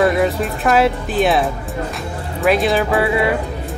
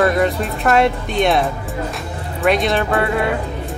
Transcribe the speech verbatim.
burgers. We've tried the uh, regular burger